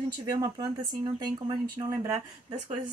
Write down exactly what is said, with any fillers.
A gente vê uma planta assim, não tem como a gente não lembrar das coisas